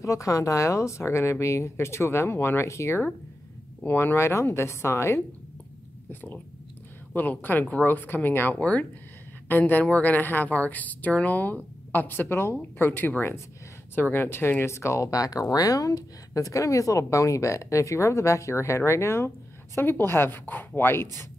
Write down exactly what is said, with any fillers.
Little condyles are going to be, there's two of them, one right here, one right on this side. This little, little kind of growth coming outward. And then we're going to have our external occipital protuberance. So we're going to turn your skull back around, and it's going to be this little bony bit. And if you rub the back of your head right now, some people have quite